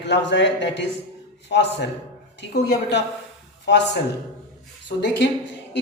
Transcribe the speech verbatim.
लफ्ज है that is फासल। ठीक हो गया बेटा, फासल। सो देखें